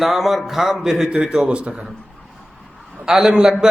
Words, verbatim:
না আমার ঘাম বের হইতে হইতে অবস্থা খারাপ। আলেম লাগবে